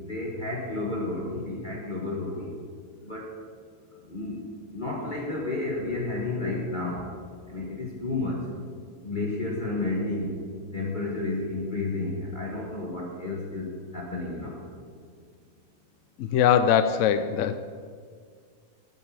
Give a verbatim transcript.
They had global warming, we had global warming, but mm, not like the way we are having right now. I mean, it is too much. Glaciers are melting, temperature is increasing, and I don't know what else is happening now. Yeah, that's right. That